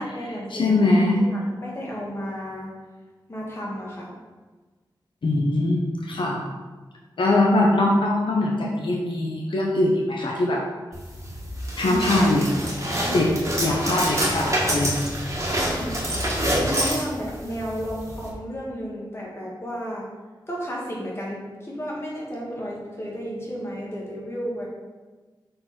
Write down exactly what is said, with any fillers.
ใช่ไหมค่ะไม่ได้เอามามาทำอะค่ะอืมค่ะแล้วแล้วแบบนอกนอกนอกเหนือจากนี้ยังมีเรื่องอื่นอีกไหมคะที่แบบห้ามพลาดเลยเด็ดอย่าพลาดเด็ดขาดอะไรอย่างงี้คิดว่าแบบแนว Rom-com เรื่องหนึ่งแต่แบบว่าก็คลาสสิกเหมือนกันคิดว่าไม่แน่ใจว่าคุณออยเคยได้ยินชื่อไหม The Devil แบบ